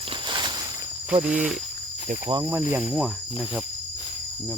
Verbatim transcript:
พอดีเจ้าของมาเลี้ยงงัวนะครับ